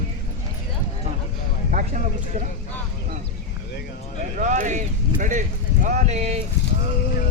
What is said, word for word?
action లో కూర్చోరా ready ready rolling